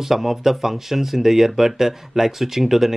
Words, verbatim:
some of the functions in the earbud, uh, like switching to the